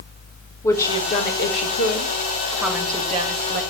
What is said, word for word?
Would she have done it if she could? Commented Dennis